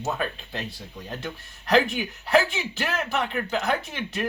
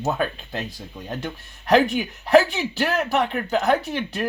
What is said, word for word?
work, basically. I don't. How do you? How do you do it, Packard? But how do you do